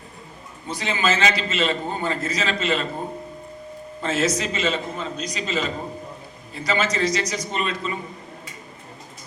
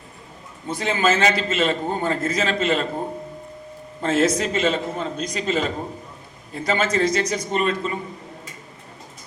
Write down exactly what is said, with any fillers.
ముస్లిం minority పిల్లలకు, మన గిరిజన పిల్లలకు, మన ఎస్సీ పిల్లలకు, మన బీసీ పిల్లలకు ఎంత మంచి రెసిడెన్షియల్ స్కూల్ పెట్టుకున్నాం.